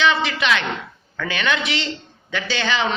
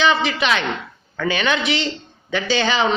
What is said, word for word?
of the time and energy that they have